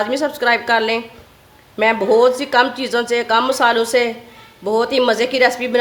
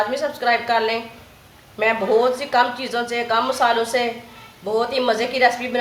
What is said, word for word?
में सब्सक्राइब कर लें। मैं बहुत सी कम चीज़ों से, कम मसालों से बहुत ही मज़े की रेसिपी